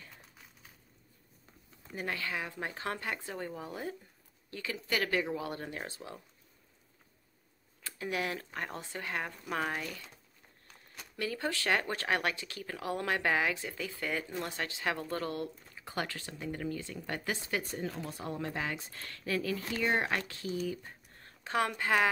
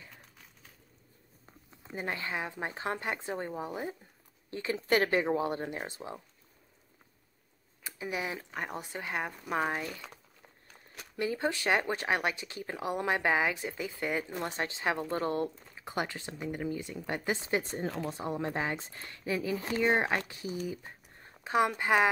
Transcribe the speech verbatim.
Then I have my compact Zoe wallet. You can fit a bigger wallet in there as well. And then I also have my mini pochette, which I like to keep in all of my bags if they fit, unless I just have a little clutch or something that I'm using. But this fits in almost all of my bags. And in here I keep compact